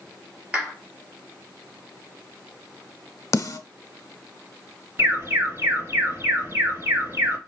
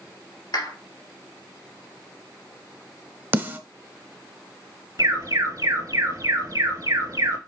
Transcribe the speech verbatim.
(no speech)